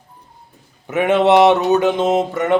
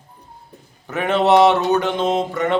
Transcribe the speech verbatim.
ಪ್ರಣವಾರೂಢನೋ ಪ್ರಣವ